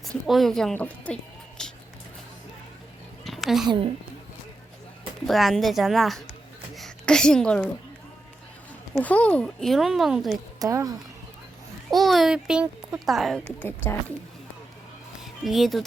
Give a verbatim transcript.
어 여기 안 가봤다. 이쁘지. 에헴. 뭐 안 되잖아. 끝인 걸로. 오호, 이런 방도 있다. 오, 여기 삥꾸다. 여기 내 자리. 위에도